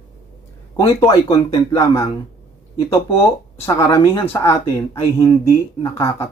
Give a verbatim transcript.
Kung ito ay content lamang, ito po sa karamihan sa atin ay hindi nakakatulong.